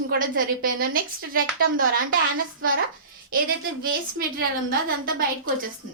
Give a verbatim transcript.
కూడా జరిగిపోయిందో next rectum ద్వారా అంటే యానస్ ద్వారా ఏదైతే వేస్ట్ మెటీరియల్ ఉందో అదంతా బయటకు వచ్చేస్తుంది.